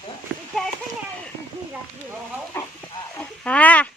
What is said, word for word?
હા